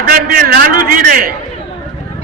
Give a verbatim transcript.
आदरणीय लालू जी ने